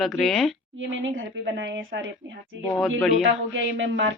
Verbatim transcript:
लग रहे हैं। ये मैंने घर पे बनाए हैं सारे अपने हाथ से। बहुत बढ़िया हो गया। ये मैं मार्केट